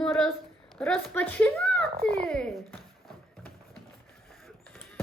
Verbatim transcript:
Роз... розпочинати.